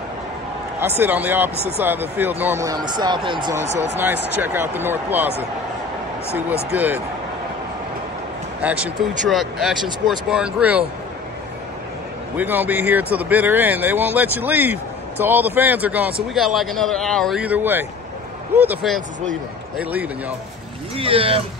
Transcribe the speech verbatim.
I sit on the opposite side of the field normally on the south end zone, so it's nice to check out the North Plaza, see what's good. Action Food Truck, Action Sports Bar and Grill. We're going to be here till the bitter end. They won't let you leave till all the fans are gone, so we got like another hour either way. Woo, the fans is leaving. They leaving, y'all. Yeah.